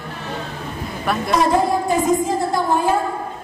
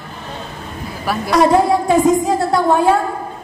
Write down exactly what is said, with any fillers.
Ada yang tesisnya tentang wayang?